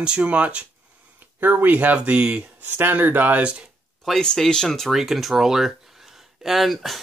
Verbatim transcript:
too much. Here we have the standardized PlayStation three controller, and